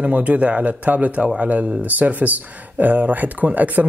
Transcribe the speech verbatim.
الموجودة على التابلت أو على السيرفس راح تكون أكثر